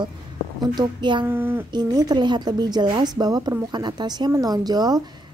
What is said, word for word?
Untuk yang ini terlihat lebih jelas bahwa permukaan atasnya menonjol